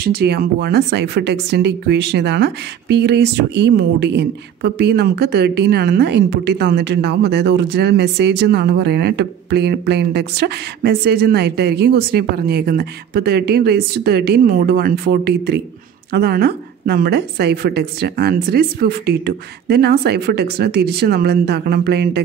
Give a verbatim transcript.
ചെയ്യാൻ പോവാണ്. Cipher ടെക്സ്റ്റിൻ്റെ equation ഇതാണ്, P raise to E mod N. ഇപ്പോൾ പി നമുക്ക് തേർട്ടീൻ ആണെന്ന് ഇൻപുട്ടിൽ തന്നിട്ടുണ്ടാവും, അതായത് ഒറിജിനൽ മെസ്സേജ് എന്നാണ് പറയുന്നത്. പ്ലെയിൻ പ്ലെയിൻ ടെക്സ്റ്റ് മെസ്സേജ് എന്നായിട്ടായിരിക്കും ക്വസ്റ്റിനിൽ പറഞ്ഞേക്കുന്നത്. ഇപ്പോൾ thirteen raise to thirteen mode one forty three അതാണ് നമ്മുടെ cipher text. Answer is fifty to. Then ആ സൈഫർ ടെക്സ്റ്റിനെ തിരിച്ച് നമ്മൾ എന്താക്കണം, പ്ലെയിൻ ടെക്സ്റ്റ്